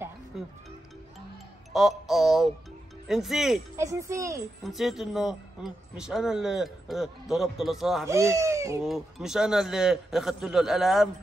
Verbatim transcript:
اه نسيت. ايش نسيت؟ نسيت انه مش انا اللي ضربته لصاحبي ومش انا اللي اخذت له القلم.